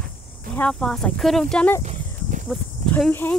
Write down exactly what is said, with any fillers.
how fast I could have done it with two hands.